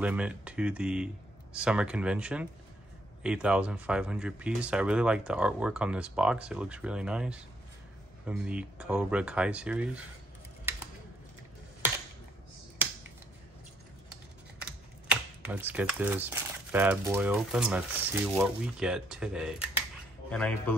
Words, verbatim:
limit to the summer convention, eight thousand five hundred piece. I really like the artwork on this box. It looks really nice from the Cobra Kai series. Let's get this bad boy open. Let's see what we get today. And I believe